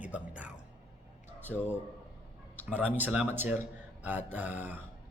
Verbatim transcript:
ibang tao. So maraming salamat sir at uh,